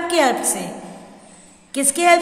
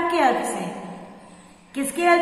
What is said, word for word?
के हेल्प से, किसके हेल्प